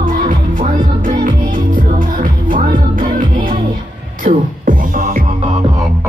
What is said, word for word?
Wanna be two, wanna be two.